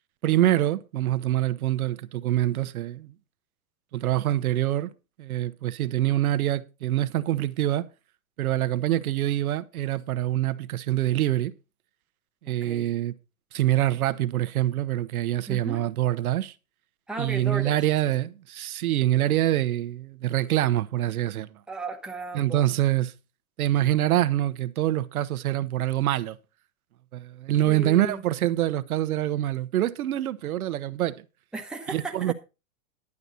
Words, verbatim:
Primero, vamos a tomar el punto del que tú comentas. Eh, tu trabajo anterior, eh, pues sí, tenía un área que no es tan conflictiva, pero a la campaña que yo iba era para una aplicación de delivery, Ok. eh, similar a Rappi, por ejemplo, pero que allá se Ujú. llamaba DoorDash. Ah, ok, Y en el DoorDash, área sí. de, sí, en el área de, de reclamos, por así decirlo. Ah, caramba. Entonces, te imaginarás, ¿no? Que todos los casos eran por algo malo. El noventa y nueve Mm. por ciento de los casos era algo malo. Pero esto no es lo peor de la campaña. Y es por lo